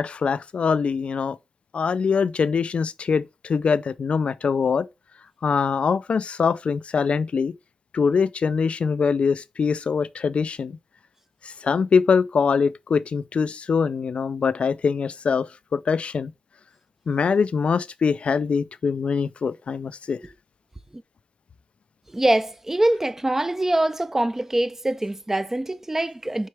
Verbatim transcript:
flags early. You know, earlier generations stayed together no matter what, uh, often suffering silently. Today's generation values peace over tradition. Some people call it quitting too soon, you know, but I think it's self protection. Marriage must be healthy to be meaningful, I must say. Yes, even technology also complicates the things, doesn't it? Like